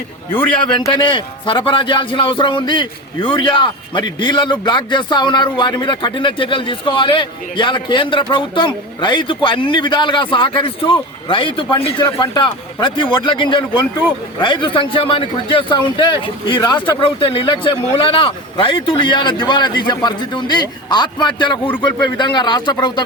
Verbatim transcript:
Urea వెంటనే సరఫరా చేయాల్సిన అవసరం ఉంది. యూరియా మరి డీలర్లు బ్లాక్ చేస్తా ఉన్నారు, వారి మీద కఠిన చర్యలు తీసుకోవాలి. ఇవాళ కేంద్ర ప్రభుత్వం రైతుకు అన్ని విధాలుగా సహకరిస్తూ రైతు పండించిన పంట ప్రతి ఒడ్ల గింజను కొంటూ రైతు సంక్షేమాన్ని కృషి చేస్తూ ఉంటే ఈ రాష్ట్ర ప్రభుత్వం నిర్లక్ష్యం మూలాన రైతులు ఇవాళ దివాలా తీసే పరిస్థితి ఉంది. ఆత్మహత్యలకు ఉరుకొల్పే విధంగా రాష్ట్ర ప్రభుత్వం